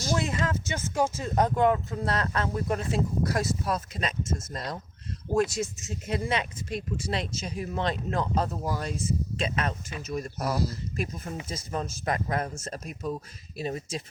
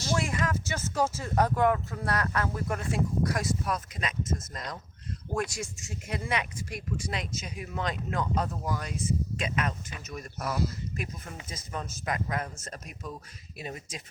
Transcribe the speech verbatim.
We have just got a, a grant from that, and we've got a thing called Coast Path Connectors now, which is to connect people to nature who might not otherwise get out to enjoy the park. Mm. People from disadvantaged backgrounds, uh, people, you know, with different